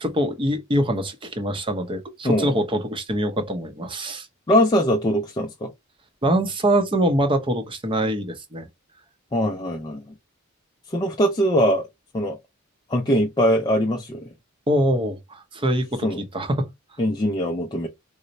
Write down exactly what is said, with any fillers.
ちょっといい、いいお話聞きましたので、そっちのうん。方登録してみようかと思います。ランサーズは登録したんですか？ランサーズもまだ登録してないですね。はいはいはいはい。その二つは、その、案件いっぱいありますよね。おお、それいいことその、聞いた。エンジニアを求め